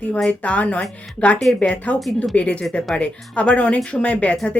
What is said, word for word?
শক্তি হয় তা নয়, গাঁটের ব্যথাও কিন্তু বেড়ে যেতে পারে। আবার অনেক সময় ব্যথাতে